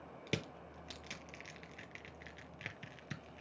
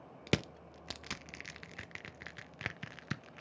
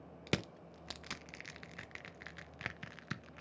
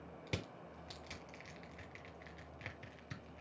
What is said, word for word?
(no speech)